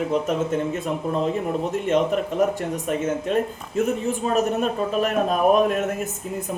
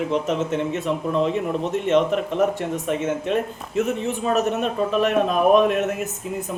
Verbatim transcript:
ಗೊತ್ತಾಗುತ್ತೆ ನಿಮಗೆ ಸಂಪೂರ್ಣವಾಗಿ ನೋಡ್ಬೋದು ಇಲ್ಲಿ ಯಾವ ಥರ ಕಲರ್ ಚೇಂಜಸ್ ಆಗಿದೆ ಅಂತೇಳಿ. ಇದನ್ನು ಯೂಸ್ ಮಾಡೋದ್ರಿಂದ ಟೋಟಲ್ ಆಗಿ ನಾನು ಆವಾಗಲೇ ಹೇಳಿದಂಗೆ ಸ್ಕಿನ್ನಿಗೆ